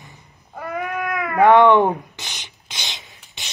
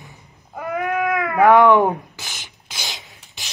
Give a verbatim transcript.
No.